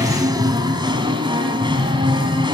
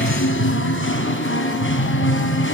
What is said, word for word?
(no speech)